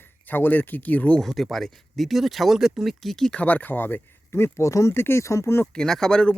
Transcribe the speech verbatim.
ছাগলের কি কি রোগ হতে পারে। দ্বিতীয়ত ছাগলকে তুমি কি কি খাবার খাওয়াবে। তুমি প্রথম থেকেই সম্পূর্ণ কেনা খাবারের